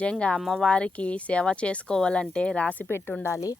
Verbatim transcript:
నిజంగా అమ్మవారికి సేవ చేసుకోవాలంటే రాసి పెట్టుండాలి.